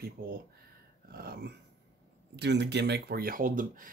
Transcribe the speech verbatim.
people um, doing the gimmick where you hold the